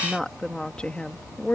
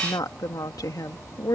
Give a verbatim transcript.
not belong to him.